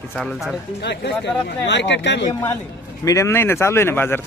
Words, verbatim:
चालेल चालेल. मार्केट काय मीडियम नाही ना, चालू आहे ना बाजार.